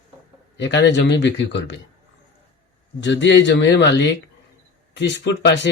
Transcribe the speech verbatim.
এখানে জমি বিক্রি করবে। যদি এই জমির মালিক ত্রিশ ফুট পাশে